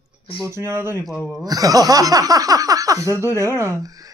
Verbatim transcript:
तो बहुत ज़्यादा तो नहीं पाऊंगा उधर तो रहेगा ना।